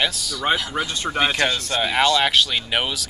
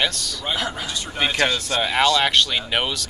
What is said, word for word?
The registered because uh, Al actually knows